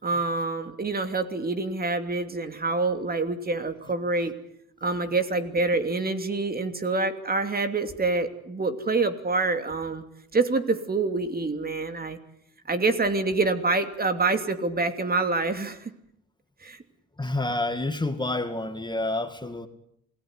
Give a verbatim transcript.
um, you know, healthy eating habits and how like we can incorporate um I guess like better energy into like our habits that would play a part um just with the food we eat, man. I I guess I need to get a bike a bicycle back in my life. Uh, you should buy one. Yeah, absolutely.